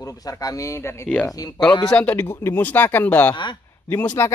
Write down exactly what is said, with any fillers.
guru besar kami dan itu ya. Disimpan. Kalau bisa untuk dimusnahkan, Mbah. Hah? Dimusnahkan